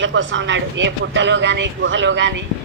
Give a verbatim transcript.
కోసం అన్నాడు. ఏ పుట్టలో కానీ గుహలో కానీ